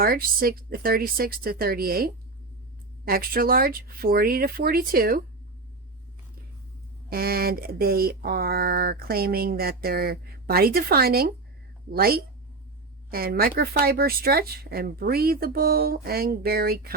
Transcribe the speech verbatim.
large, thirty-six to thirty-eight. Extra large, forty to forty-two. And they are claiming that they're body defining, light and microfiber stretch, and breathable and very